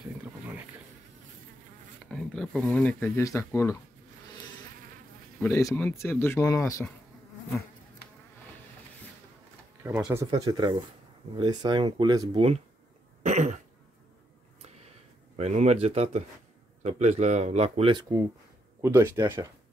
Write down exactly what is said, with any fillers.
Hai, intră pe mânecă. Hai, intră pe mânecă, ești acolo. Vrei să mă înțepi, dușmanoasă. Cam așa se face treaba. Vrei să ai un cules bun? Păi nu merge, tată, să pleci la, la cules cu, cu dăști așa.